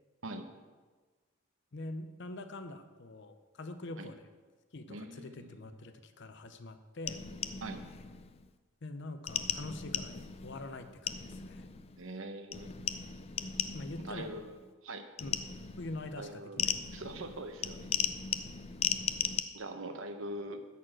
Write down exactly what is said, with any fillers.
はい。で、なんだかんだ、こう、家族旅行ではい。スキーとか連れてってもらってる時から始まって、はい。で、なんか楽しいから終わらないって感じですね。えー、まあ言っても、だいぶ、はい。うん、冬の間しかできないんで。そうですよね。じゃあもうだいぶ